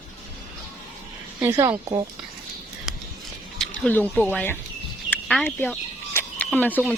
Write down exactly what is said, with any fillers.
ในสองก๊กคุณลุงปลูกไว้อ่ะอ้ายเปรี้ยวเอามันซุกมัน